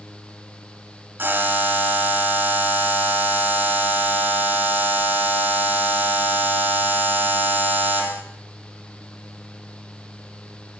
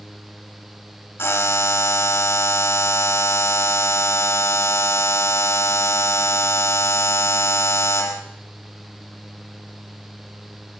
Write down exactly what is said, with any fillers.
(no speech)